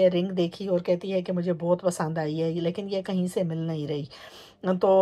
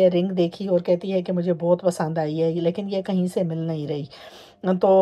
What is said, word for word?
Ring देखी और कहती है कि मुझे बहुत पसंद आई है, लेकिन ये कहीं से मिल नहीं रही। तो